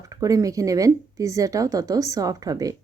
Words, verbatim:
Soft করে মেখে নেবেন, পিৎজাটাও তত সফট হবে।